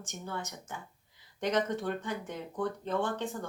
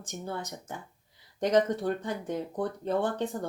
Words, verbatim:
진노하셨다. 내가 그 돌판들 곧 여호와께서